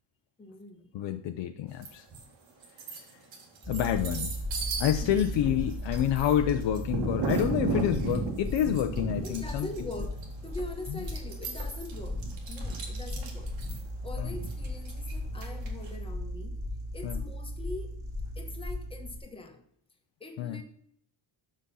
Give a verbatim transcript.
with the dating apps. A bad one. I still feel, I mean, how it is working for, I don't know if it is work, it is working, I think. It Some doesn't people, work. To be honest, I tell you, it doesn't work. No, it doesn't work. All the experiences that I have heard around me, it's uh, mostly, it's like Instagram. It uh, lit-